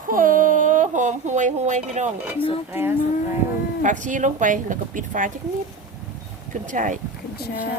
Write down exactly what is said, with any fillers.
โอ้หอมห่วยห่วยพี่น้องสุกแล้วสุกแล้วผักชีลงไปแล้วก็ปิดฝาจักนิดขึ้นช่ายขึ้นช่าย